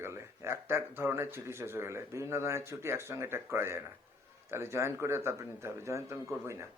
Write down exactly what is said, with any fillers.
গেলে একটা ধরনের ছুটি শেষ হয়ে গেলে বিভিন্ন ধরনের ছুটি একসঙ্গে ট্যাগ করা যায় না, তাহলে জয়েন করে তারপরে নিতে হবে। জয়েন তো আমি করবোই না।